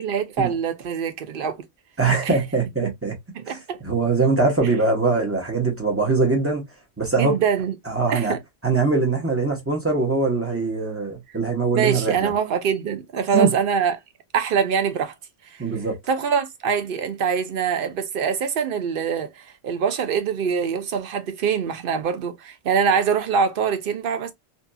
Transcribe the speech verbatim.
اللي هيدفع التذاكر الاول. هو زي ما انت عارفه بيبقى بقى الحاجات دي بتبقى باهظه جدا. بس اهو، جدا. اه هنع- هنعمل ان احنا لقينا سبونسر وهو اللي هي اللي هيمول لنا ماشي، انا الرحله. موافقة جدا، خلاص انا احلم يعني براحتي. بالظبط. طب خلاص عادي، انت عايزنا بس اساسا ال- البشر قدر ي- يوصل لحد فين؟ ما احنا برضو يعني انا عايزه اروح لعطارد ينفع بس؟